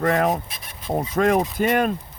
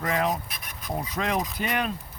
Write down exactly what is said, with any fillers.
campground on Trail ten